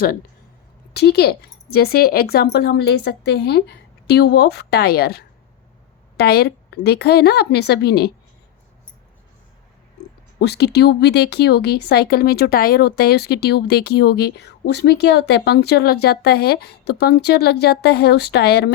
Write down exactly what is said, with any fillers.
ठीक है। जैसे एग्जाम्पल हम ले सकते हैं ट्यूब ऑफ टायर। टायर देखा है ना आपने सभी ने, उसकी ट्यूब भी देखी होगी। साइकिल में जो टायर होता है उसकी ट्यूब देखी होगी। उसमें क्या होता है, पंक्चर लग जाता है, तो पंक्चर लग जाता है उस टायर में